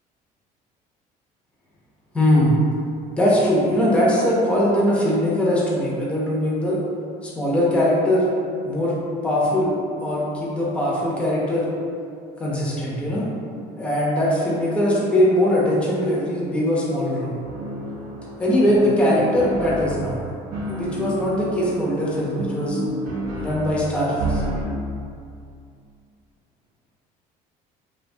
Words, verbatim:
Hmm. That's true. You know, that's the call then a filmmaker has to make, whether to make the smaller character more powerful or keep the powerful character consistent, you know. And that filmmaker has to pay more attention to every big or small role. Anyway, the character matters now, which was not the case in older films, which was run by stars.